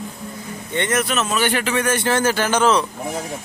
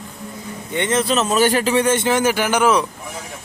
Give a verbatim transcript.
ఏం చేస్తున్నావు? మునగ చెట్టు మీద వేసినవేంది టెండరు?